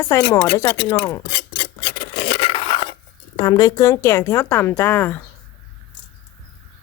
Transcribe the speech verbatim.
ใส่หม้อด้วยจ้าพี่น้องตามด้วยเครื่องแกงที่เขาตำจ้า